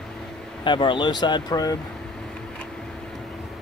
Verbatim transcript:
Have our low side probe.